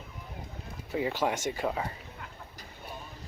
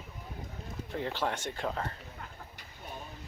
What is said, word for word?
for your classic car.